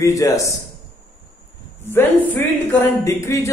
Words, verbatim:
decreases. When field current decreases